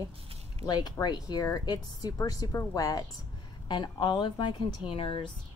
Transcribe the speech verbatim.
like right here. It's super, super wet, and all of my containers